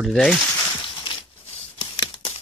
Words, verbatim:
today.